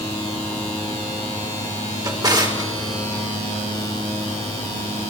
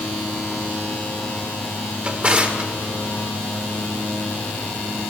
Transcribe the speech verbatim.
(no speech)